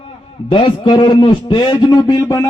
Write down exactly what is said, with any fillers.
દસ કરોડ નું સ્ટેજ નું બિલ બના